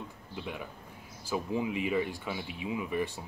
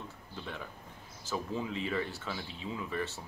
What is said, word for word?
the better. So one litre is kind of the universal